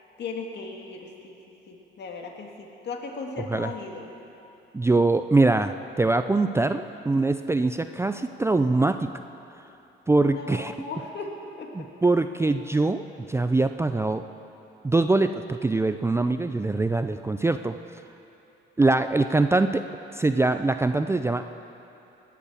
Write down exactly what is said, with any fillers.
Tienes que ir, sí, sí, sí, de verdad que sí. ¿Tú a qué conciertos has Ojalá. ido? Yo, mira, te voy a contar una experiencia casi traumática, porque, ¿Cómo? porque yo ya había pagado dos boletas, porque yo iba a ir con una amiga y yo le regalé el concierto. La, el cantante se llama, la cantante se llama